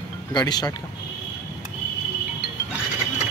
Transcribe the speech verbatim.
गाड़ी स्टार्ट कर।